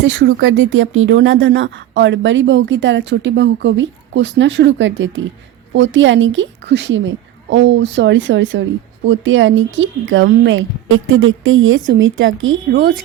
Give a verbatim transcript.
से शुरू कर देती अपनी रोना धोना और बड़ी बहू की तरह छोटी बहू को भी कोसना शुरू कर देती पोती आने की खुशी में। ओ सॉरी सॉरी सॉरी पोते आने की गम में। देखते देखते ये सुमित्रा की रोज